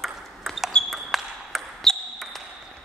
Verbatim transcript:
(no speech)